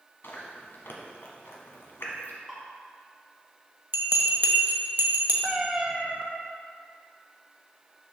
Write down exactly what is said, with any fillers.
(no speech)